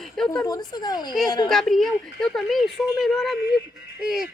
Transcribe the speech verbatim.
Eu também. Com toda essa galera. É, com o Gabriel. Eu também sou o melhor amigo. É,